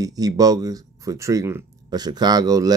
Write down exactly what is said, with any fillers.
He bogus for treating a Chicago